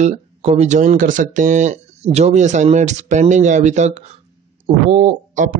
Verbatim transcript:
को भी ज्वाइन कर सकते हैं। जो भी असाइनमेंट्स पेंडिंग है अभी तक वो अपने